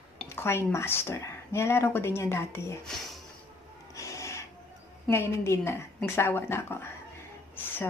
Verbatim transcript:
Coin Master. Nilalaro ko din yan dati eh. Ngayon hindi na. Nagsawa na ako. So,